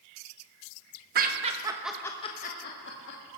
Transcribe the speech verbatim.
(no speech)